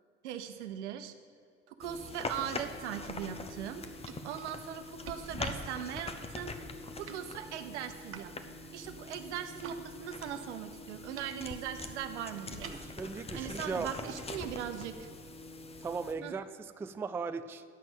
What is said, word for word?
teşhis edilir. P C O S ve adet takibi yaptım. Ondan sonra P C O S ve beslenme yaptım. P C O S ve egzersiz yaptım. İşte bu egzersiz noktasında sana sormak istiyorum. Önerdiğin egzersizler var mı diye. Öncelikle hani sen bakmıştın ya birazcık. Tamam, egzersiz Hı. kısmı hariç.